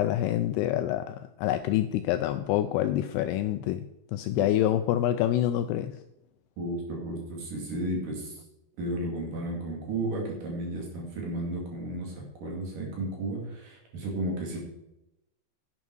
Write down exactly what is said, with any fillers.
a la gente, a la, a la crítica tampoco, al diferente. Entonces ya íbamos por mal camino, ¿no crees? Justo, justo, sí, sí, y pues ellos lo comparan con Cuba, que también ya están firmando como unos acuerdos ahí con Cuba. Eso como que sí